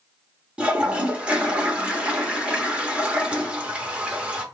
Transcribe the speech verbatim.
(no speech)